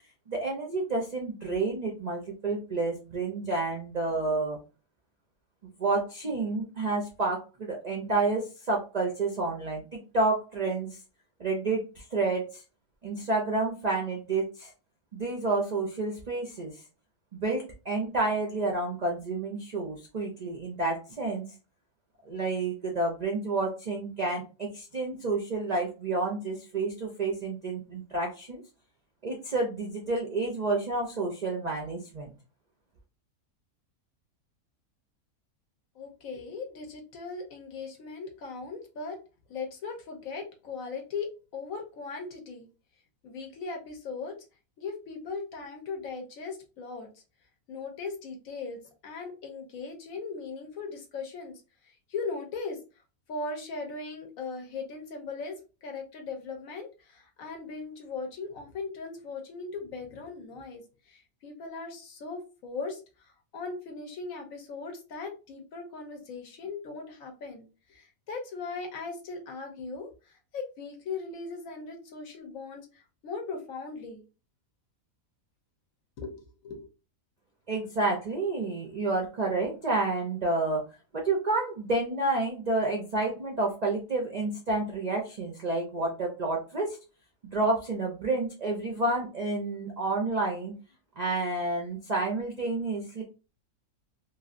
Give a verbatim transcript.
The energy doesn't drain it multiple plus binge and uh, watching has sparked entire subcultures online. TikTok trends, Reddit threads, Instagram fan edits. These are social spaces built entirely around consuming shows quickly. In that sense, like the binge watching can extend social life beyond just face to face interactions. It's a digital age version of social management. Okay, digital engagement counts, but let's not forget quality over quantity. Weekly episodes give people time to digest plots, notice details, and engage in meaningful discussions. You notice foreshadowing, uh, hidden symbolism, character development, and binge watching often turns watching into background noise. People are so forced on finishing episodes that deeper conversation don't happen. That's why I still argue like weekly releases enrich social bonds more profoundly. Exactly, you are correct, and uh, but you can't deny the excitement of collective instant reactions. Like what a plot twist drops in a bridge, everyone in online and simultaneously